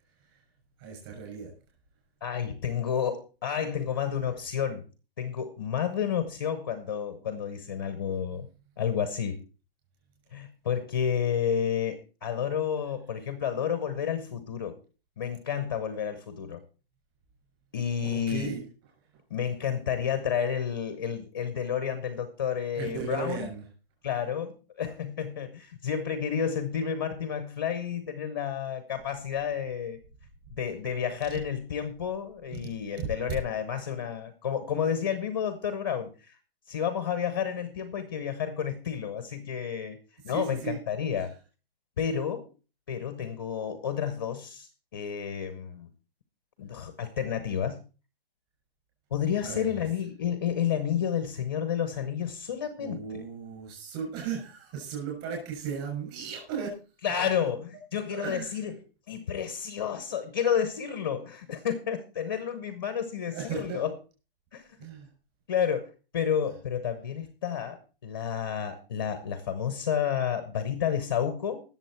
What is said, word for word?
a esta realidad? Ay, tengo, ay, tengo más de una opción. Tengo más de una opción cuando, cuando dicen algo, algo así. Porque adoro, por ejemplo, adoro Volver al Futuro. Me encanta Volver al Futuro. Ok, Y me encantaría traer el, el, el DeLorean del doctor el Brown. DeLorean. Claro. Siempre he querido sentirme Marty McFly y tener la capacidad de, de- de viajar en el tiempo. Y el DeLorean además es una, como, como decía el mismo doctor Brown, si vamos a viajar en el tiempo hay que viajar con estilo. Así que, Sí, no, me sí, sí. encantaría. Pero, pero tengo otras dos eh, dos alternativas. Podría A ser ver, el, muestra. ani- el, el- el anillo del Señor de los Anillos solamente. Uh, solo, solo para que sea mío. Claro, yo quiero decir, mi precioso, quiero decirlo, tenerlo en mis manos y decirlo. Claro, pero, pero también está la, la, la famosa varita de Saúco.